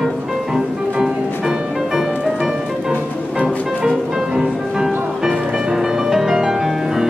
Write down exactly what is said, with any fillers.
(no speech)